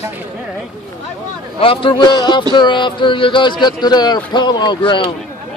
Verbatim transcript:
After we, after after you guys get to the powwow ground.